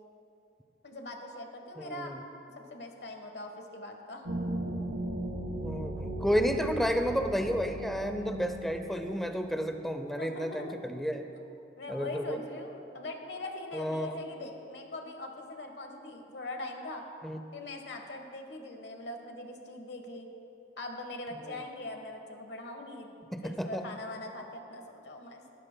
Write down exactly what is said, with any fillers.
उनसे बातें शेयर करती हूँ। मेरा सबसे बेस्ट टाइम होता है ऑफिस के बाद का। कोई नहीं, तेरे को ट्राई करना तो बताइए भाई, I am the best guide for you. मैं तो कर सकता हूँ, मैंने इतना टाइम से कर लिया है। मैं अगर वही तेरे को सोच रही हूँ, बट मेरा सीन है जैसे कि देख, मेरे को अभी ऑफिस से घर पहुंची थी, थोड़ा टाइम था, फिर मैं स्नैपचैट देख रही थी, मैंने मतलब उसमें तेरी स्ट्रीक देख ली। अब मेरे बच्चे आएंगे, अब मैं बच्चों को पढ़ाऊंगी, फिर सुबह खाना वाना खा के अपना सो जाऊँ मस्त।